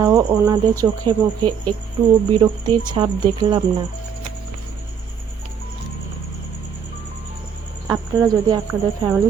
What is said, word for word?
তাও ওনাদের চোখে মুখে একটু বিরক্তির ছাপ দেখলাম না। আপনারা যদি আপনাদের ফ্যামিলির